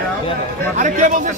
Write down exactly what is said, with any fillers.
আরে কে বলছে